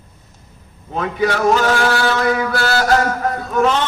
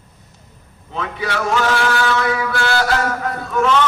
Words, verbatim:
وكواعب أترابا